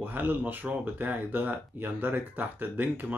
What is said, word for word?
وهل المشروع بتاعي ده يندرج تحت الدينك